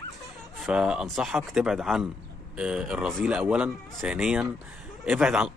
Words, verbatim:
فانصحك تبعد عن الرذيله اولا، ثانيا ابعد عن